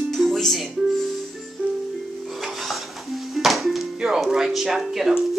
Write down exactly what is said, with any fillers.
Poison. You're all right, chap. Get up.